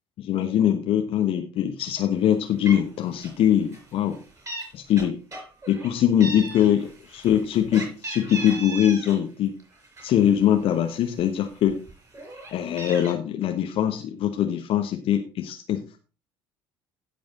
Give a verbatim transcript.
J'imagine un peu quand les, ça devait être d'une intensité. Waouh! Parce que les, les coups, si vous me dites que ceux, ceux, qui, ceux qui étaient bourrés, ils ont été sérieusement tabassés, ça veut dire que euh, la, la défense, votre défense était ex- ex-